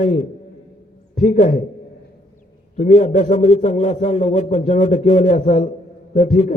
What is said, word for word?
ठीक आहे, तुम्ही अभ्यासामध्ये चांगला असाल, नव्वद पंच्याण्णव टक्केवारी असाल तर ठीक आहे.